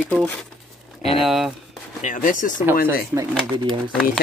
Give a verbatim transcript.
Cool. And uh, now this is the one that make more videos.